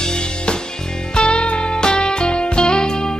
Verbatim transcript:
(no speech)